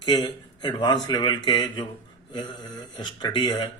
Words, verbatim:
के advance level के जो स्टडी है